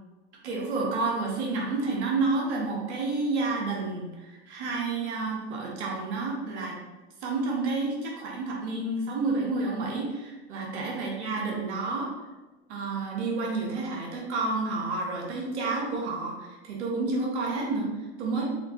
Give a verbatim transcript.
Kiểu, vừa coi vừa suy ngẫm thì nó nói về một cái gia đình hai, a, vợ chồng đó là sống trong cái chắc khoảng thập niên sáu mươi bảy mươi ở Mỹ, và kể về gia đình đó, ờ, đi qua nhiều thế hệ tới con họ rồi tới cháu của họ, thì tui cũng chưa có coi hết nữa, tui mới